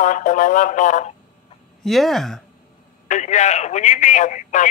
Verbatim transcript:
Awesome. I love that. Yeah. Now, when you be...